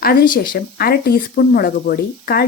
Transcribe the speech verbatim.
അതിനുശേഷം അര ടീസ്പൂൺ മുളക് പൊടി, കാൽ